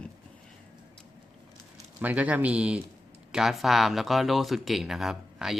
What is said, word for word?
มันก็จะมีการ์ดฟาร์มแล้วก็โล่สุดเก่งนะครับ